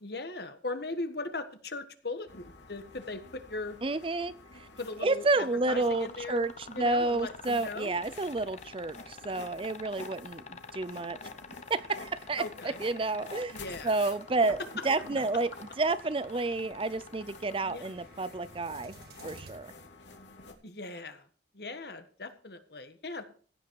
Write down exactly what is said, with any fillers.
Yeah, or maybe what about the church bulletin? D could they put your Mhm. put a little It's a advertising little in there, church you know, and though, let you so know? yeah, it's a little church, so it really wouldn't do much. Okay. You know? Yeah. So, but definitely definitely, I just need to get out Yeah. in the public eye for sure. Yeah. Yeah, definitely. Yeah.